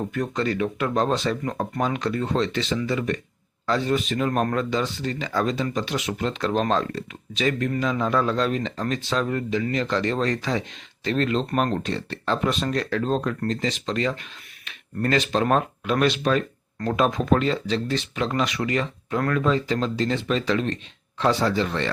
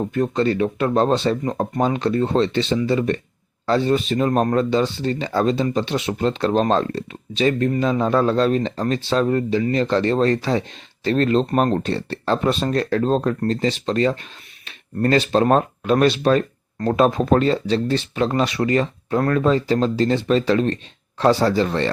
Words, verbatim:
ઉપયોગ કરી ડોક્ટર બાબા સાહેબનું અપમાન કર્યું હોય તે સંદર્ભે આજરોજ સિનોર મામલતદારશ્રીને આવેદનપત્ર સુપ્રત કરવામાં આવ્યું હતું. જય ભીમના નારા લગાવીને અમિત શાહ વિરુદ્ધ દંડનીય કાર્યવાહી થાય તેવી લોકમાંગ ઉઠી હતી. આ પ્રસંગે એડવોકેટ મિતેશ પરિયાર, મિનેશ પરમાર, રમેશભાઈ મોટા ફોફળિયા, જગદીશ પ્રજ્ઞા સૂર્યા, પ્રવીણભાઈ તેમજ દિનેશભાઈ તડવી ખાસ હાજર રહ્યા.